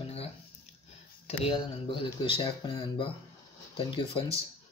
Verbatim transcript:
பண்ணுங்கள். தெரியாத நண்பர்களுக்கு ஷேர் பண்ணுங்கள் நண்பா. Thank you friends.